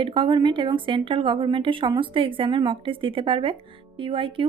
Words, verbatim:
State government এবং central গভর্নমেন্টের সমস্ত এক্সামের মক টেস্ট দিতে পারবে। পিওয়াইকিউ